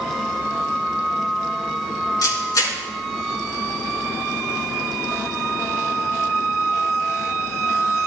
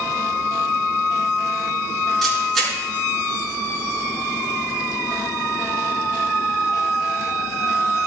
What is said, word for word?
(no speech)